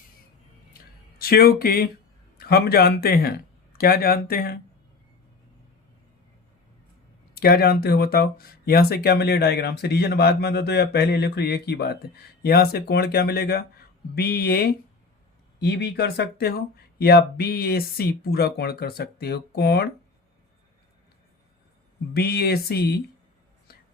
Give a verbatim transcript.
क्योंकि हम जानते हैं, क्या जानते हैं, क्या जानते हो बताओ। यहाँ से क्या मिलेगा डायग्राम से, रीजन बाद में दे दो या पहले लिख लो, ये की बात है। यहाँ से कोण क्या मिलेगा, बी ए ई भी कर सकते हो या बी ए सी पूरा कोण कर सकते हो। कोण बी ए सी